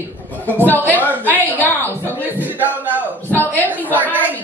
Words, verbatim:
So, if, hey, y'all, so listen. You don't know. So, Emily behind me.